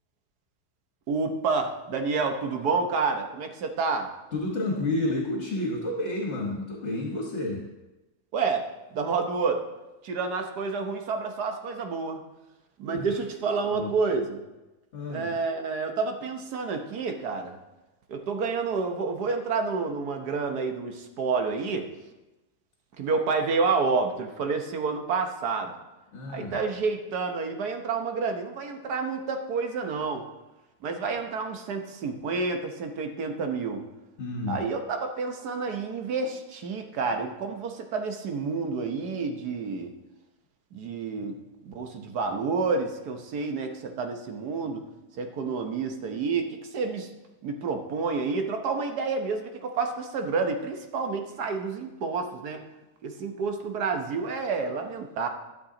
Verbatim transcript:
Opa, Daniel, tudo bom, cara? Como é que você tá? Tudo tranquilo e contigo? Eu tô bem, mano. Tô bem. E você? Ué, da moda do outro. Tirando as coisas ruins, sobra só as coisas boas. Mas deixa eu te falar uma coisa. Ah, É, eu tava pensando aqui, cara. Eu tô ganhando. Eu vou, vou entrar no- numa grana aí, num espólio aí, que meu pai veio a óbito. Ele faleceu ano passado. Aí tá ah, ajeitando aí, vai entrar uma graninha. Não vai entrar muita coisa, não. Mas vai entrar uns cento e cinquenta, cento e oitenta mil. Aí hum. eu tava pensando aí em investir, cara. E como você tá nesse mundo aí de, de bolsa de valores, que eu sei, né, que você tá nesse mundo, você é economista aí, o que que você me, me propõe aí? Trocar uma ideia mesmo, ver o que que eu faço com essa grana e principalmente sair dos impostos, né? Porque esse imposto no Brasil é lamentável.